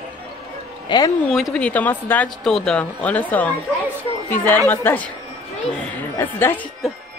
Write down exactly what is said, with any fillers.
É muito bonita, é uma cidade toda. Olha só. Fizeram uma cidade. A cidade toda.